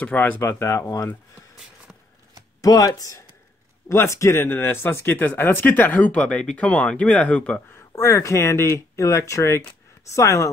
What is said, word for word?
surprised about that one. But let's get into this. Let's get this. Let's get that Hoopa, baby. Come on, give me that Hoopa. Rare Candy, Electric, Silent